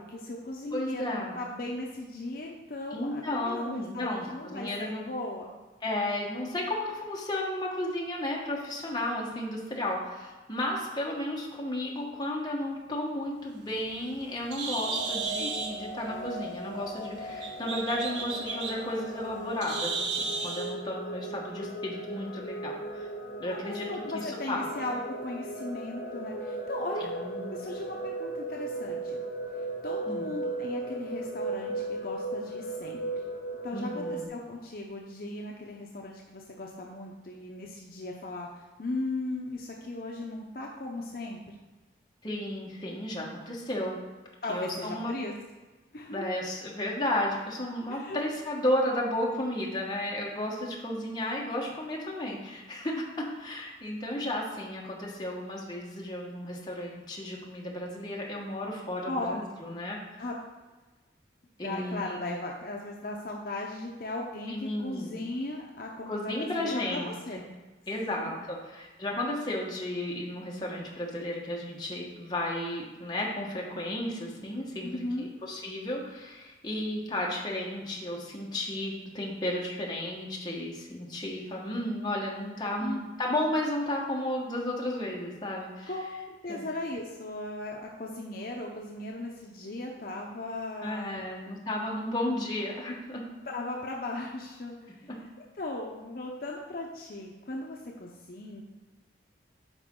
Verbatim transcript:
Porque se o Pois cozinheiro não é. tá bem nesse dia, então a comida no Então, não, restaurante o não vai cozinheiro ser não boa. eh, não sei como que funciona uma cozinha, né, profissional, assim, industrial, mas pelo menos comigo, quando eu não tô muito bem, eu não gosto de de estar na cozinha, eu não gosto de na verdade eu não gosto de fazer coisas elaboradas, assim, quando eu não tô no meu estado de espírito muito legal. Eu Ah, mas é bom acredito que que você isso tenha esse passa. autoconhecimento, né. Então olha, me Sim. surgiu uma pergunta interessante. Todo Hum. mundo tem aquele restaurante que gosta de ir sempre. Então já aconteceu Uhum. contigo de ir naquele restaurante que você gosta muito e nesse dia falar: "Hum, isso aqui hoje não tá como sempre"? Sim, sim, já aconteceu, porque eu Talvez sou seja por uma isso. é s verdade, eu sou uma apreciadora da boa comida, né, eu gosto de cozinhar e gosto de comer também. Então já sim, aconteceu algumas vezes de eu ir num restaurante de comida brasileira, eu moro fora do Brasil, Ótimo. né. Ah Ah, claro, daí E va às vezes dá saudade de ter alguém que Sim, cozinha a comida cozinhe pra brasileira pra gente. você. Sim. Exato. Já aconteceu de ir num restaurante brasileiro que a gente vai, né, com frequência, assim, sempre que Uhum. possível, e tá diferente, ou sentir tempero diferente, e sentir e falar: "Hum, olha, não tá tá bom, mas não tá como das outras vezes", sabe. Com certeza É. era isso, a a cozinheira ou o cozinheiro nesse dia estava É, não estava num bom dia. estava pra baixo. Então, voltando pra ti, quando você cozinha